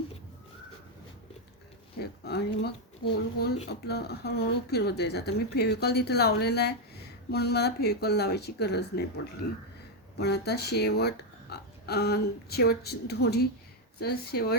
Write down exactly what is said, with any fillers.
आणि मग गोल गोल आपलं हळूहळू फिरवत द्यायचं. आता मी फेविकॉल तिथे लावलेला आहे म्हणून मला फेविकॉल लावायची गरज नाही पडली. पण आता शेवट शेवट थोडी तर शेवट